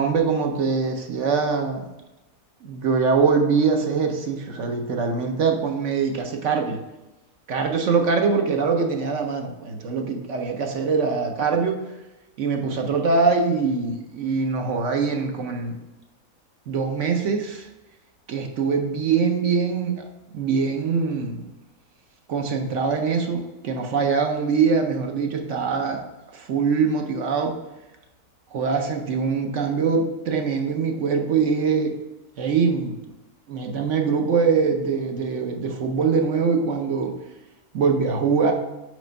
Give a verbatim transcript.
Hombre, como te decía, yo ya volví a hacer ejercicio, o sea, literalmente pues, me dediqué a hacer cardio. Cardio, solo cardio porque era lo que tenía a la mano. Entonces lo que había que hacer era cardio y me puse a trotar y, y no joda, y en como en dos meses que estuve bien, bien, bien concentrado en eso, que no fallaba un día, mejor dicho, estaba full motivado. Joder, sentí un cambio tremendo en mi cuerpo y dije, hey, métame al grupo de, de, de, de fútbol de nuevo. Y cuando volví a jugar,